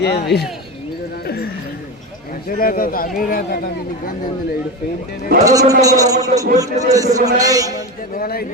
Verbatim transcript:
పదకొండవ రౌండ్లో పూర్తి చేసుకున్నాయి.